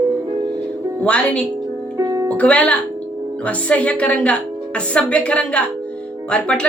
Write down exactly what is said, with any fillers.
వారిని ఒకవేళ అసహ్యకరంగా అసభ్యకరంగా వారి పట్ల